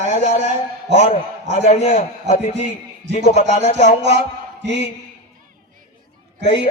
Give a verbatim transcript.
आया जा रहा है। और आदरणीय अतिथि जी को बताना चाहूंगा कि कई